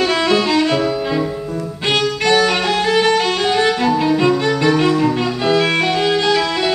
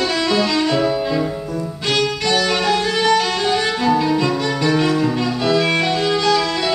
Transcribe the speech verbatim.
(no speech)